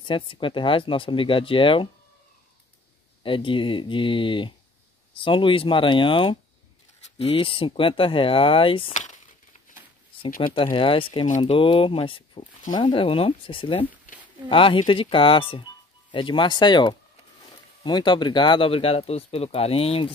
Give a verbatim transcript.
cento e cinquenta reais, nossa amiga Adiel. É de, de São Luís, Maranhão. E cinquenta reais. cinquenta reais quem mandou, mas como é o nome? Você se lembra? Hum. Ah, Rita de Cássia. É de Maceió. Muito obrigado, obrigado a todos pelo carinho.